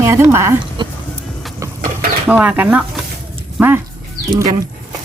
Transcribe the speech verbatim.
เนี่ยทั้งหมามาว่ากันเนาะมากินกัน